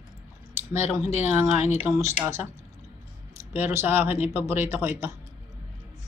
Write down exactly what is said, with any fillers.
Merong hindi nangangain itong mustasa. Pero sa akin, ipaborito ko ito.